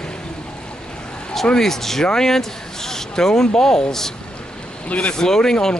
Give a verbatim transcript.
It's one of these giant stone balls. Look at this. Floating on